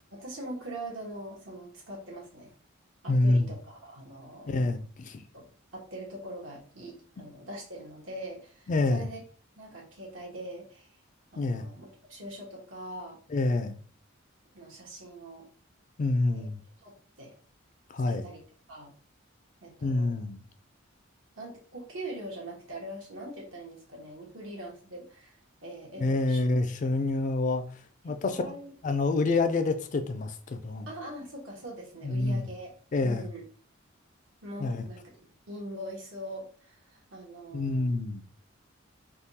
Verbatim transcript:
私もクラウドのその使ってますね。アプリとうん。か、あの、え合ってるところがいい、あの、出してるので、え、えそれでなんか携帯で、あえ、えの、住所とかえ、ええ、の写真を、うえん、ー撮ってつはい。けたりとか、えっうと、ん、なんて、お給料じゃなくて、あれはなんて言ったらいいんですかね、フリーランスで、えーえっと、しええ、収入は、私は、ボあの、売り上げでつけてますけど、ああ、そうか、そうですね、売り上うん、げ、ええ、うん、もう、なんか、ええ、インボイスを、あうの、ん、